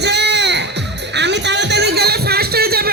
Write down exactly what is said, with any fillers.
আমি তাড়াতাড়ি গেলে ফার্স্ট হয়ে যাবে।